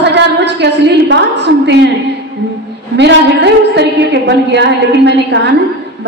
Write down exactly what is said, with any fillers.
हजार रोज की अश्लील बात सुनते हैं। मेरा हृदय उस तरीके के बन गया है, लेकिन मैंने कहा ना